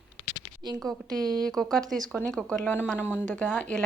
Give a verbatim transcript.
ఇంకొకటి కుక్కర్ తీసుకొని కుక్కర్లోని మనం ముందుగా ఇలా